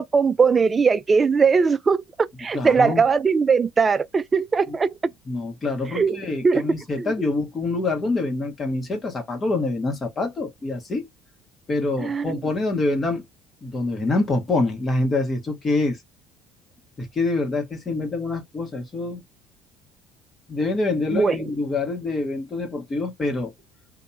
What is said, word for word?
componería, ¿qué es eso? Se la Claro, acabas de inventar. no, claro, porque camisetas, yo busco un lugar donde vendan camisetas, zapatos donde vendan zapatos y así, pero pompones donde vendan, donde vendan pompones. La gente va a decir, ¿esto qué es? Es que de verdad que se inventan unas cosas, eso deben de venderlo Bueno, en lugares de eventos deportivos, pero